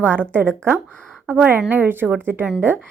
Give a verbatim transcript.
വറുത്തെടുക്കാം. അപ്പോൾ എണ്ണ ഒഴിച്ച് കൊടുത്തിട്ടുണ്ട്.